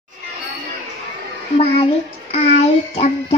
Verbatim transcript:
Malik ai chăm